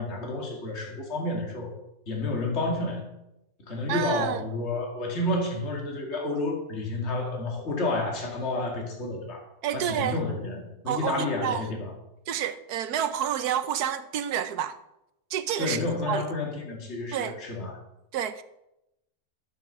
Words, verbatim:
拿个东西或者手不方便的时候，也没有人帮起来。可能遇到比嗯。如说我听说挺多人在这边欧洲旅行，他可能护照呀、钱包啊被偷的，对吧？哎，还对，挺严重的这边，我我意大利啊这些明白，地方。就是呃，没有朋友间互相盯着是吧？这这个对，是没有朋友互有道理。相盯着，其实是对是吧？对，